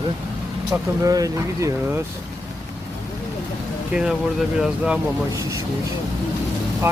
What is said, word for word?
Bakın böyle gidiyoruz. Gene burada biraz daha mama şişmiş.